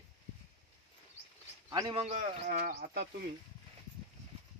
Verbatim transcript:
आणि मग आता तुम्ही